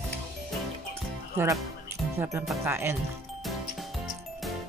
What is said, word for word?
Sarap. Sarap ng pagkain.